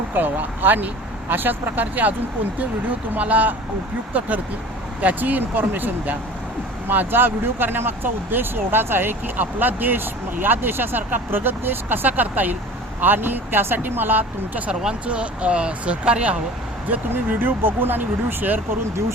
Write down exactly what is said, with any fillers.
कळवा आणि अशाच प्रकारचे अजून कोणते व्हिडिओ तुम्हाला उपयुक्त ठरतील त्याची इन्फॉर्मेशन द्या. माझा व्हिडिओ करण्यामागचा उद्देश एवढाच आहे की आपला देश या देशासारखा प्रगत देश कसा करता येईल आणि त्यासाठी मला तुमच्या सर्वांचं सहकार्य हवं, जे तुम्ही व्हिडिओ बघून आणि व्हिडिओ शेअर करून देऊ